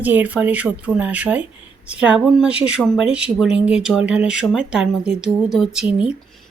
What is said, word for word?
যে এর ফলে শত্রু নাশ হয়। শ্রাবণ মাসের সোমবারে শিবলিঙ্গে জল ঢালার সময় তার মধ্যে দুধ ও চিনি